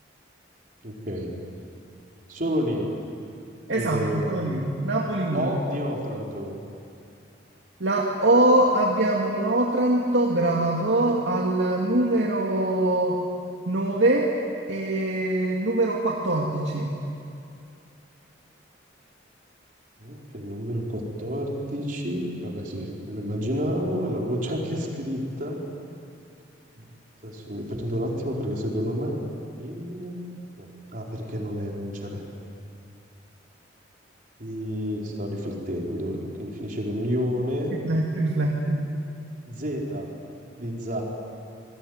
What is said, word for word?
Ok. Solo lì. Esatto, solo E... lì. O Napoli-Milan. di Otranto. La O abbiamo un Otranto, bravo, al numero nove e numero quattordici. Ok, numero quattordici, vabbè sì, me lo immaginavo, allora c'è anche scritta, adesso mi perdo un attimo perché secondo me, ah perché non è, non c'è, mi sto riflettendo, quindi finisce con Lione, Z di Za.